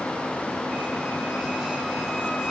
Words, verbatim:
(no speech)